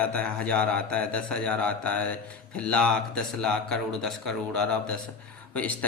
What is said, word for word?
आता है, हज़ार आता है, दस हज़ार आता है, फिर लाख, दस लाख, करोड़, दस करोड़, अरब दस, इस